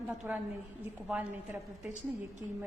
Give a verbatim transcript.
натуральний, лікувальний, терапевтичний, який ми